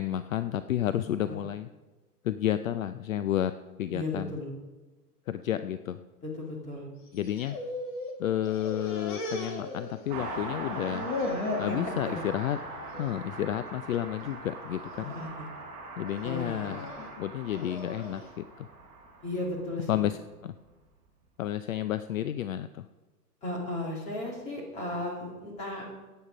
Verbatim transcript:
makan tapi harus udah mulai kegiatan lah, misalnya buat kegiatan ya, kerja gitu. Betul betul. Jadinya eh, pengen makan tapi waktunya udah nggak bisa istirahat, hmm, istirahat masih lama juga gitu kan. Jadinya ya moodnya jadi nggak enak gitu. Iya betul sih. Kalau mis- kalau misalnya Mbak sendiri gimana tuh? Uh, uh, saya sih um, entah